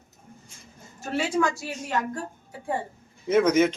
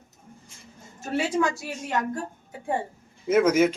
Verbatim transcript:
ਚੁੱਲ੍ਹੇ 'ਚ ਮੱਚ ਗਈ ਅੱਗ। ਇੱਥੇ ਆ ਇਹ ਵਧੀਆ